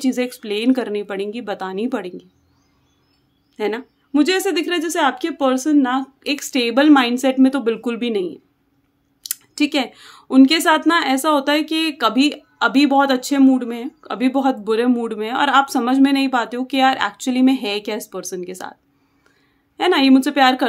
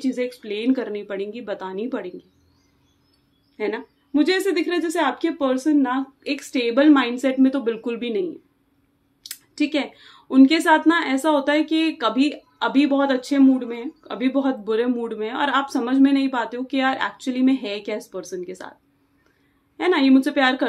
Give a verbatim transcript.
चीज़ें एक्सप्लेन करनी पड़ेंगी, बतानी पड़ेंगी, है ना। मुझे ऐसे दिख रहा है जैसे आपके पर्सन ना एक स्टेबल माइंडसेट में तो बिल्कुल भी नहीं है, ठीक है। उनके साथ ना ऐसा होता है कि कभी अभी बहुत अच्छे मूड में है, अभी बहुत बुरे मूड में है, और आप समझ में नहीं पाते हो कि यार एक्चुअली में है क्या इस पर्सन के साथ, है ना। ये मुझसे प्यार कर